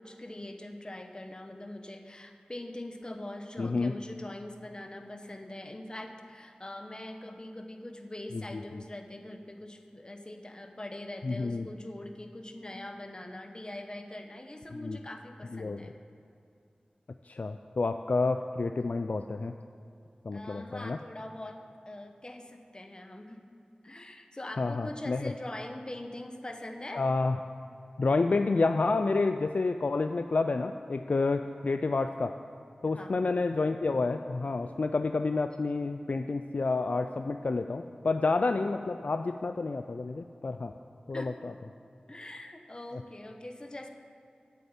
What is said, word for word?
कुछ creative try करना, मतलब मुझे पेंटिंग्स का बहुत हुँ, शौक है, हुँ। मुझे ड्राइंग्स बनाना पसंद है। इनफैक्ट अ, मैं कभी-कभी कुछ वेस्ट जी, जी। आइटम्स रहते हैं घर पे, कुछ ऐसे ही ट पड़े रहते हुँ, हैं, उसको हुँ। जोड़ के कुछ नया बनाना, डीआईवाई करना, ये सब जी, मुझे काफ़ी पसंद है। बहुत अच्छा, तो आपका क्रिएटिव माइंड बहुत है, इसका अ, मतलब ऐसा है हाँ, ना? थोड़ा बहुत अ, कह सकते हैं हम। सो हाँ, आपको हाँ, कुछ मैं ऐसे ड्राइंग, पेंटिंग्स पसंद है? अ, ड्राइंग पेंटिंग या हाँ, मेरे जैसे कॉलेज में क्लब है ना, एक क्रिएटिव आर्ट्स का, तो हाँ। उसमें मैंने जॉइन किया हुआ है, तो हाँ, उसमें कभी-कभी मैं अपनी पेंटिंग्स या आर्ट सबमिट कर लेता हूँ, पर ज़्यादा नहीं, मतलब आप जितना तो नहीं आता होगा मुझे, पर हाँ, थोड़ा बहुत तो आता है। Okay, okay. सो जैसे